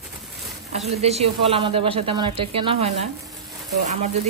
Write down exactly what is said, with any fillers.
আসলে দেশীয় ফল আমাদের বাসায় তেমন একটা কেনা হয় না, তো আমার যদি